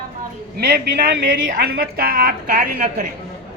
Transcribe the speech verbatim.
मैं बिना मेरी अनुमति का आप कार्य न करें।